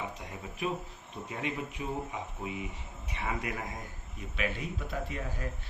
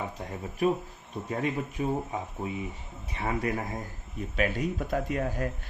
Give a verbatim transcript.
आता है बच्चों। तो प्यारे बच्चों, आपको ये ध्यान देना है, ये पहले ही बता दिया है।